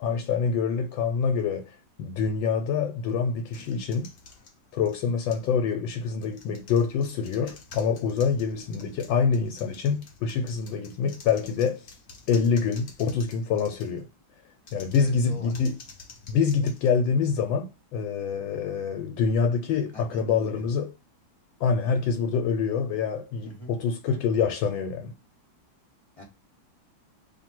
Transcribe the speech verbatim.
Einstein'ın görelilik kanununa göre dünyada duran bir kişi için Proxima Centauri'ye ışık hızında gitmek dört yıl sürüyor. Ama uzay gemisindeki aynı insan için ışık hızında gitmek belki de elli gün, otuz gün falan sürüyor. Yani biz gidip gidip biz gidip geldiğimiz zaman e, dünyadaki akrabalarımızı hani herkes burada ölüyor veya otuz kırk yıl yaşlanıyor yani.